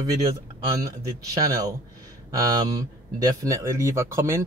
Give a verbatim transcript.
videos on the channel. Um, definitely leave a comment